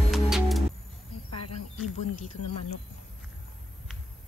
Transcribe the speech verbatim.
May parang ibon dito na manok.